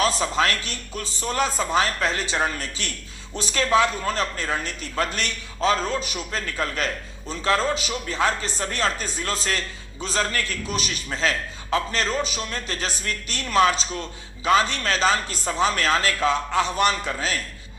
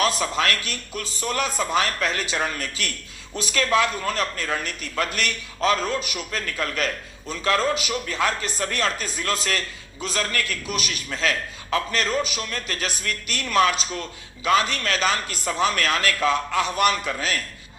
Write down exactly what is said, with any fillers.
और सभाएं की, कुल सोलह सभाएं पहले चरण में की। उसके बाद उन्होंने अपनी रणनीति बदली और रोड शो पे निकल गए। उनका रोड शो बिहार के सभी अड़तीस जिलों से गुजरने की कोशिश में है। अपने रोड शो में तेजस्वी तीन मार्च को गांधी मैदान की सभा में आने का आह्वान कर रहे हैं।